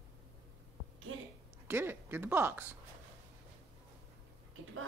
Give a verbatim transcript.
Get it. Get it. Get the box. Get the box.